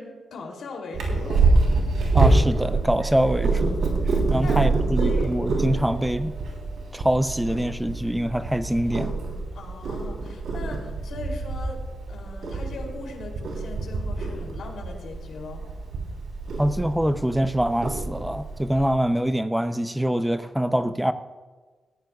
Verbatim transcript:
搞笑为主。啊，是的，搞笑为主。然后它也是一部经常被抄袭的电视剧，因为它太经典。哦，那所以说，呃，它这个故事的主线最后是很浪漫的结局了。它最后的主线是老妈死了，就跟浪漫没有一点关系。其实我觉得看到倒数第二。